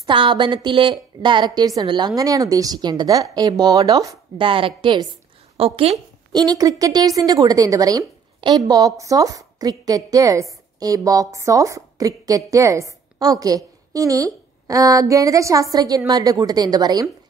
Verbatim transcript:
സ്ഥാപനത്തിലെ ഡയറക്ടേഴ്സ് ഉണ്ടല്ലോ, അങ്ങനെയാണ് ഉദ്ദേശിക്കേണ്ടത്. A board of directors. Okay, ഇനി ക്രിക്കറ്റേഴ്സിന്റെ കൂട്ടത്തിൽ എന്ത് പറയും? A box of cricketers. A box of cricketers. Okay, ഇനി ഗണിതശാസ്ത്രജ്ഞന്മാരുടെ കൂട്ടത്തിൽ എന്ത് പറയും?